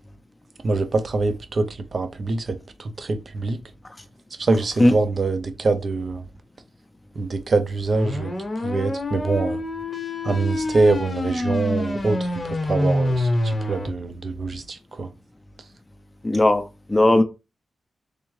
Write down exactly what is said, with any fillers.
Moi, je vais pas travailler plutôt avec le parapublic, ça va être plutôt très public. C'est pour ça que j'essaie de Hmm. voir de- des cas de, des cas d'usage qui pouvaient être. Mais bon, euh, un ministère ou une région ou autre, ils peuvent pas avoir euh, ce type-là de, de logistique, quoi. Non, non,